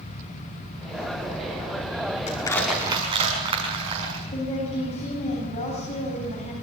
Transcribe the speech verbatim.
In the King James, also in my hand.